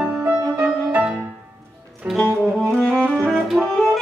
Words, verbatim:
(no speech)